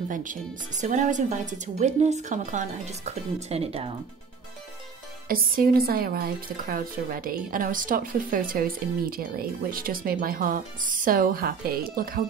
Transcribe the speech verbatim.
conventions. So when I was invited to Widnes Comic-Con, I just couldn't turn it down. As soon as I arrived, the crowds were ready, and I was stopped for photos immediately, which just made my heart so happy. Look how